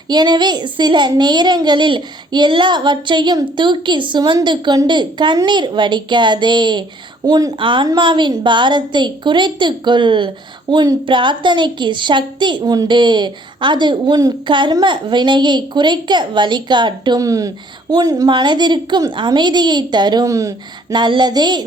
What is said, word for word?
எனவே சில நேரங்களில் எல்லாவற்றையும் தூக்கி சுமந்து கொண்டு கண்ணீர் வடிக்காதே. உன் ஆன்மாவின் பாரத்தை குறைத்து கொள். உன் பிரார்த்தனைக்கு சக்தி உண்டு. அது உன் கர்ம வினையை குறைக்க வழிகாட்டும். உன் மனதிற்கும் அமைதியை தரும். நல்லதே